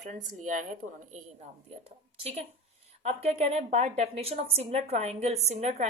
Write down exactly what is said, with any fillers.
Reference लिया है तो उन्होंने यही नाम दिया था। ठीक है, अब क्या कह रहे हैं, by definition of similar triangle, similar